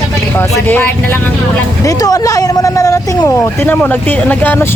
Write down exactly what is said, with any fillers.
Oh, sige. one point five na lang ang kulang. Dito, ang layo naman ang nararating mo. Tingnan mo, nag, nag ano